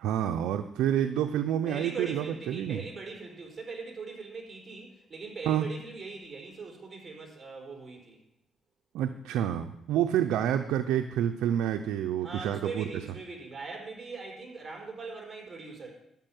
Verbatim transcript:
हाँ, और फिर एक दो फिल्मों में पहली आई, फिर बड़ी ज्यादा फिल्म थी नहीं, चली नहीं। पहली बड़ी फिल्म थी, उससे पहले भी थोड़ी फिल्में की थी, लेकिन पहली बड़ी हाँ। फिल्म यही थी, यहीं से उसको भी फेमस वो हुई थी। अच्छा, वो फिर गायब करके एक फिल्म फिल्म में आई थी, वो हाँ तुषार उसमें भी कपूर थी, के साथ। उसमें भी थी, गायब में भी I think Ram Gopal Verma he producer है।